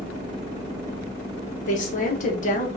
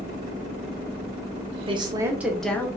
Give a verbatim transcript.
They slanted down